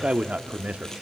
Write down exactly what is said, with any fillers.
I would not permit her.